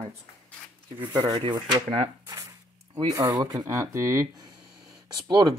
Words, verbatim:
Alright, give you a better idea what you're looking at. We are looking at the exploded